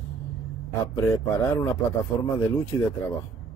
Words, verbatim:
a preparar una plataforma de lucha y de trabajo.